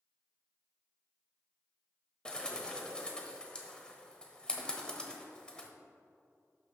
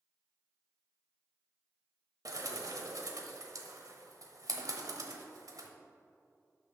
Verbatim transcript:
(no speech)